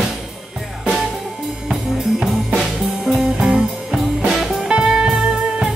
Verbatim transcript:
(no speech)